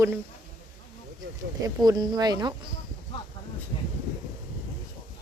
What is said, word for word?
ปูนเทปูนไว้เนาะ